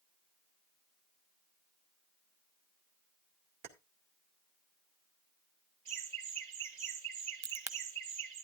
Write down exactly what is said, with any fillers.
(no speech)